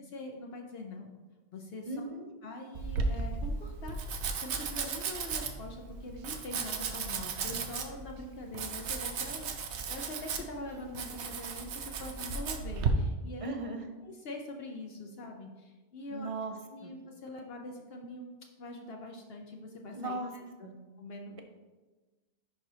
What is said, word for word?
Você não vai dizer não, você só Uhum. vai, eh, concordar. Você não precisa nem dar uma resposta, porque eles entendem da mesma forma. Eles só na brincadeira, você dá pra eu sabia que você estava levando na brincadeira, mas você tá falando só uma vez. E aí Aham. eu pensei sobre isso, sabe. E eu acho Nossa. que você levar nesse caminho vai ajudar bastante e você vai sair dessa Nossa. comendo bem.